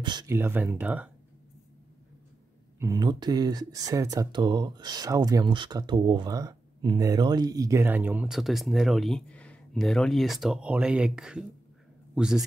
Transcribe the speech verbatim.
i lawenda. Nuty serca to szałwia muszkatołowa, neroli i geranium. Co to jest neroli? Neroli jest to olejek uzyskany